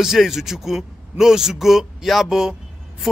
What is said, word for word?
Gozie Izuchukwu n'ozugo ya bụ